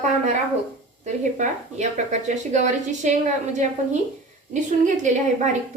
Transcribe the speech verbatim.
पाहणार आहोत. तर हे पहा, या प्रकारची अशी गवारीची शेंग म्हणजे आपण ही निसून घेतलेली आहे बारीक